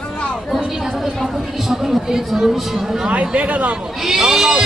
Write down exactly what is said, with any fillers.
কমিটির পক্ষ থেকে সকল